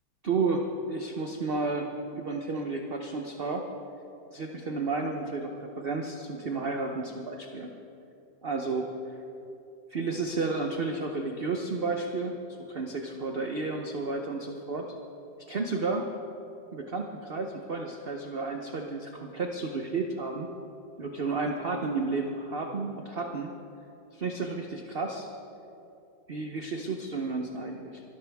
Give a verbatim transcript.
Du, ich muss mal über ein Thema mit dir quatschen und zwar interessiert mich deine Meinung und vielleicht auch Präferenz zum Thema Heiraten zum Beispiel. Also, vieles ist ja natürlich auch religiös zum Beispiel, so kein Sex vor der Ehe und so weiter und so fort. Ich kenne sogar im Bekanntenkreis und Freundeskreis sogar ein, zwei, die das komplett so durchlebt haben, die wirklich nur einen Partner in ihrem Leben haben und hatten. Das finde ich so richtig krass. Wie, wie stehst du zu dem Ganzen eigentlich?